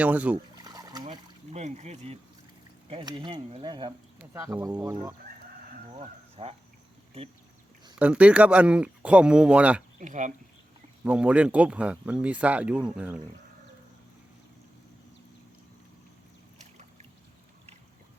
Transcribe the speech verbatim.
ยังไม่สุกผมว่าเบิ่งคือสีใกล้สีแห้งไปแล้วครับซาขับก่อนเนาะโอ้ซาติดอันติดครับอันข้อมูลบ่นะครับมองโมเลียนกบฮะมันมีซาอยู่นี่